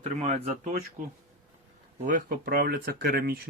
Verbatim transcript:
Тримають заточку, легко правляться керамічні